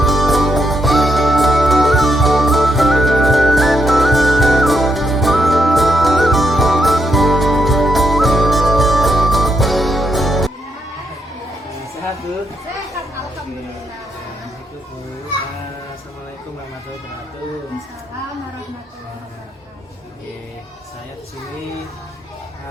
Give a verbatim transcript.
Sehat Bu? Sehat, alhamdulillah. Assalamualaikum warahmatullahi wabarakatuh. Waalaikumsalam warahmatullahi wabarakatuh. Oke, saya di sini